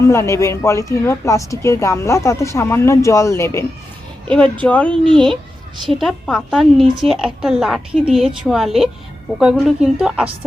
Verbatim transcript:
গামলা নেবেন, পলিথিন বা প্লাস্টিকের গামলা, তাতে সামান্য জল নেবেন। এবার জল নিয়ে সেটা পাতার নিচে একটা লাঠি দিয়ে ছোঁয়ালে পোকাগুলো কিন্তু আস্তে